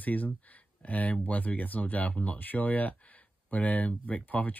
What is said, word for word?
season. Um, whether he gets another job, I'm not sure yet. But um, Rick Parfitt